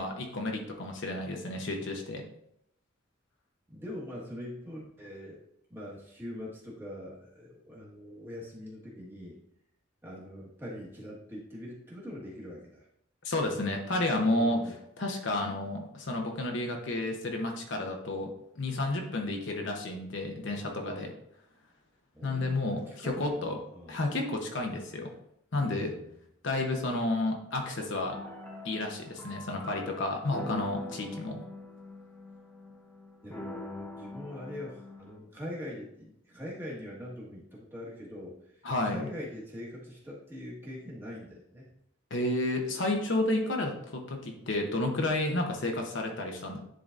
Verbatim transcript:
一個メリットかもしれないですね、集中して。でもまあその一方で、まあ、週末とかあのお休みの時にあのパリにちらっと行ってみるってこともできるわけだ。そうですね。パリはもう、確かあの、その僕の留学する街からだと、に、さんじゅっぷんで行けるらしいんで、電車とかで。なんでもう、ひょこっと、は、結構近いんですよ。なんで、だいぶその、アクセスはいいらしいですね。そのパリとか、まあ、他の地域も。でも自分はあれよ、あの海外に、海外には何度も行ったことあるけど、は海外で生活したっていう経験ないんだよね。い。えー、最長で行かれた時って、どのくらいなんか生活されたりした